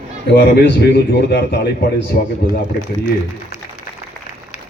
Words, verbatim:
એવા રમેશભાઈનું જોરદાર તાળી પાડી સ્વાગત બધા આપણે કરીએ.